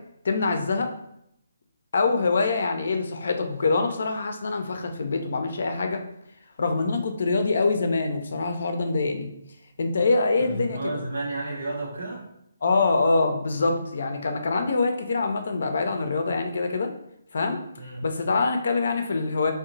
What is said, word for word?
تمنع الزهق، او هوايه يعني ايه لصحتك وكده. وانا بصراحه حاسس ان انا مفخد في البيت وما بعملش اي حاجه، رغم ان انا كنت رياضي قوي زمان، وبصراحه الحوار ده مضايقني. انت ايه ايه الدنيا كده؟ زمان يعني رياضه وكده. اه اه بالظبط، يعني كان كان عندي هوايات كتير عامه بقى بعيد عن الرياضه يعني كده كده، فاهم؟ مم. بس تعالى نتكلم يعني في الهوايات